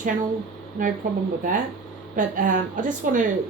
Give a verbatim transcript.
channel, no problem with that. But um, I just want to